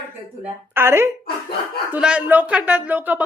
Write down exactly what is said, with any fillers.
तुला अरे तुला लोकांना लोक